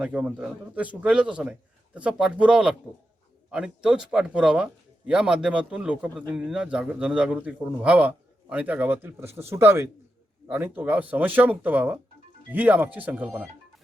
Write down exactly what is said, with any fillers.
किंवा मंत्र्यांना, तर ते सुटलेलंच असं नाही, त्याचा पाठपुरावा लागतो आणि तोच पाठपुरावा या माध्यमातून लोकप्रतिनिधींना जाग जनजागृती करून व्हावा आणि त्या गावातील प्रश्न सुटावेत आणि तो गाव समस्यामुक्त व्हावा, ही यामागची संकल्पना आहे.